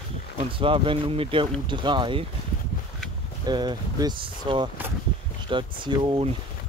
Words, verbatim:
Und zwar, wenn du mit der U drei äh, bis zur Station